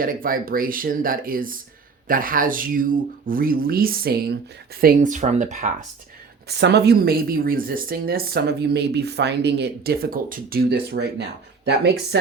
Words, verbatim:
vibration that is that has you releasing things from the past. Some of you may be resisting this. Some of you may be finding it difficult to do this right now. That makes sense.